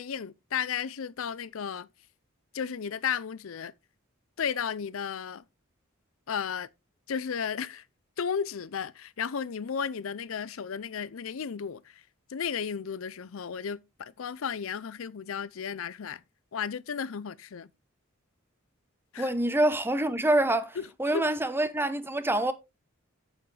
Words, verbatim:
硬，大概是到那个，就是你的大拇指对到你的，呃，就是中指的，然后你摸你的那个手的那个那个硬度，就那个硬度的时候，我就把光放盐和黑胡椒直接拿出来，哇，就真的很好吃。哇，你这好省事儿啊！我原本想问一下你怎么掌握